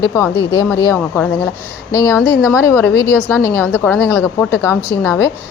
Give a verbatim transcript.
கண்டிப்பாக வந்து இதே மாதிரியே அவங்க குழந்தைங்கள நீங்கள் வந்து இந்த மாதிரி ஒரு வீடியோஸ்லாம் நீங்கள் வந்து குழந்தைங்களுக்கு போட்டு காமிச்சிங்கனாவே